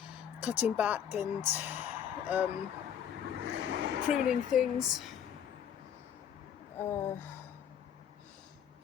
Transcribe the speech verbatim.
cutting back and um, pruning things. Uh,